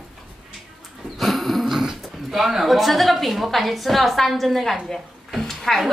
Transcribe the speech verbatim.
我吃这个饼，我感觉吃到山珍的感觉，海味。